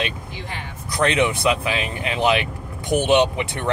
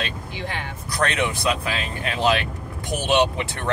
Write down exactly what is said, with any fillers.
like, you have Kratos, that thing, and, like, pulled up with two